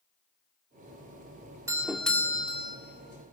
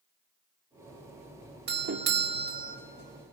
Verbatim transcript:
(no speech)